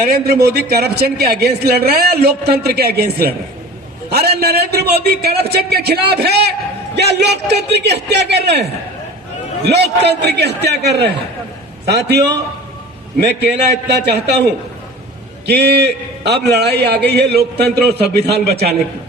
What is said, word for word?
Narendra Modi corruption के against लड़ रहे हैं, लोकतंत्र के अगेंस्ट लड़ रहे हैं। अरे नरेंद्र मोदी करप्शन के खिलाफ है या लोकतंत्र की हत्या कर रहे हैं? लोकतंत्र की हत्या कर रहे हैं। साथियों, मैं कहना इतना चाहता हूं कि अब लड़ाई आ गई है लोकतंत्र और संविधान बचाने की।